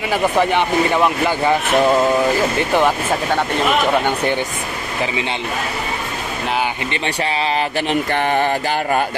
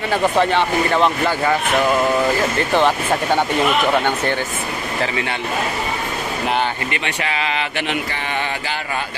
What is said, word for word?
Nagustuhan nyo ang aking ginawang vlog ha. So yun, dito at isakita natin yung itsura ng Ceres Terminal na hindi man siya ganun kagara.